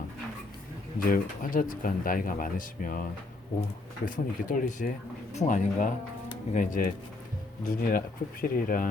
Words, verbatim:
이제 환자가 나이가 많으시면 오, 왜 손이 이렇게 떨리지? 풍 아닌가? 그러니까 이제 눈이랑 프필이랑